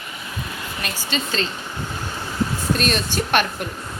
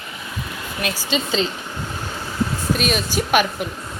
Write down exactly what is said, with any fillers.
Next three three వచ్చి purple.